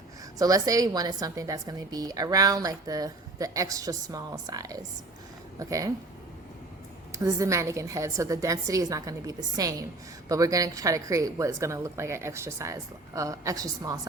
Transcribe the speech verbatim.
So let's say we wanted something that's going to be around like the, the extra small size. Okay. This is the mannequin head, so the density is not going to be the same, but we're going to try to create what is going to look like an extra size, uh, extra small size.